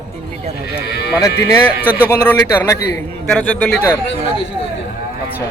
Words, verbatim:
মানে দিনে চোদ্দ পনেরো লিটার নাকি তেরো চোদ্দ লিটার? আচ্ছা।